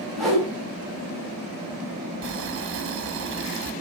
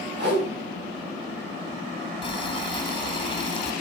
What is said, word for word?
(no speech)